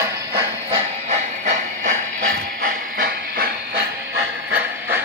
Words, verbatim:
(no speech)